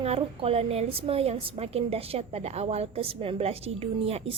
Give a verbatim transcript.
pengaruh kolonialisme yang semakin dahsyat pada awal ke sembilan belas di dunia Islam.